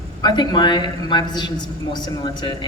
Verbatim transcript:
I think my my position is more similar to